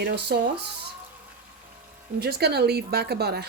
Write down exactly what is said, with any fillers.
Tomato sauce. I'm just gonna leave back about a